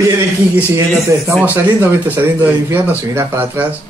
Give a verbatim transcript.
Viene Kiki siguiéndote. Estamos sí. saliendo, viste, saliendo del infierno. Si mirás para atrás,